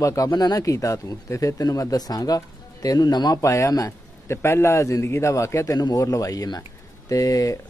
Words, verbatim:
ਕੰਮ ਨਾ ਨਾ ਕੀਤਾ ਤੂੰ ਤੇ ਫਿਰ ਤੈਨੂੰ ਮੈਂ ਦੱਸਾਂਗਾ। ਤੇ ਇਹਨੂੰ ਨਵਾਂ ਪਾਇਆ ਮੈਂ, ਤੇ ਪਹਿਲਾ ਜ਼ਿੰਦਗੀ ਦਾ ਵਾਕਿਆ ਤੈਨੂੰ ਮੋਹਰ ਲਵਾਈ ਹੈ ਮੈਂ। ਤੇ